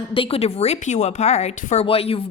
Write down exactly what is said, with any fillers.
They could rip you apart for what you've